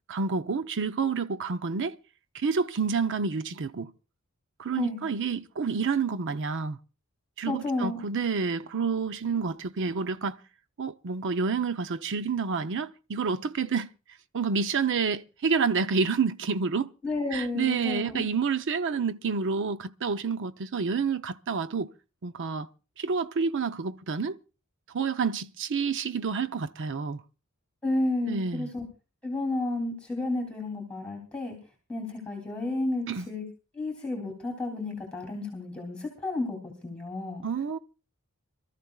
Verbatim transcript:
간 거고 즐거우려고 간 건데 계속 긴장감이 유지되고 그러니까 네. 이게 꼭 일하는 것 마냥 즐겁지가 맞아요. 않고 네 그러시는 것 같아요. 그냥 이거를 약간 어 뭔가 여행을 가서 즐긴다가 아니라 이걸 어떻게든 뭔가 '미션을 해결한다.' 약간 이런 느낌으로 네. 네 약간 맞아요. 임무를 수행하는 느낌으로 갔다 오시는 것 같아서 여행을 갔다 와도 뭔가 피로가 풀리거나 그것보다는 더 약간 지치시기도 할 것 같아요. 네. 네. 그래서 주변원 주변에도 이런 거 말할 때 그냥 제가 여행을 즐기지 못하다 보니까 나름 저는 연습하는 거거든요. 어.